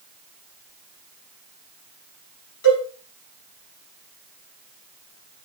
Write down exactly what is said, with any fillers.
(no speech)